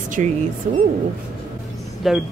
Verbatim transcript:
trees. Ooh, they're